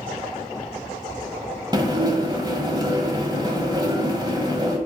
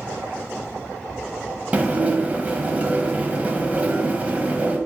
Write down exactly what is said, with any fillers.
(no speech)